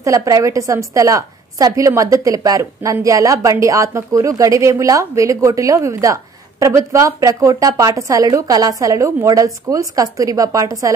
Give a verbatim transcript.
Private సంస్థల సభ్యులు మద్దతు తెలిపారు. నంద్యాల, బండి ఆత్మకూరు, గడివేముల, వెలుగోటిలో వివిధ ప్రభుత్వ, ప్రకోట పాఠశాలలు, కళాశాలలు, మోడల్ స్కూల్స్, కస్తూరిబా పాఠశాల